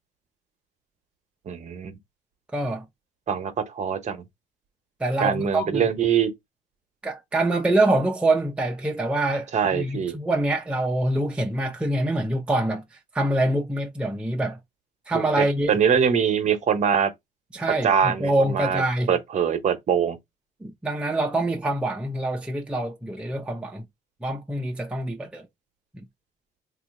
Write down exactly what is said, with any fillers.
อืมก็ฟังแล้วก็ท้อจังแต่เราการเมืองก็ต้องเป็นเรื่องที่กะการเมืองเป็นเรื่องของทุกคนแต่เพียงแต่ว่าใช่ในพี่ทุกวันเนี้ยเรารู้เห็นมากขึ้นไงไม่เหมือนยุคก่อนแบบทำอะไรมุกเม็ดเดี๋ยวนี้แบบทำอะไรมุกเม็ดตอนนี้เรายังมีมีคนมาใช่ประจานตะโกนกมีคนมาระจายเปิดเผยเปิดโปงดังนั้นเราต้องมีความหวังเราชีวิตเราอยู่ได้ด้วยความหวังว่าพรุ่งนี้จะต้องดีกว่าเดิม